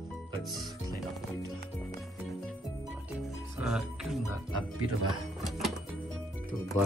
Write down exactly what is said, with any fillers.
let's clean up a bit. Right. So, give them a bit of a little